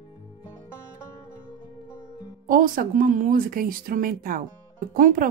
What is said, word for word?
Ouça alguma música instrumental. Comprovando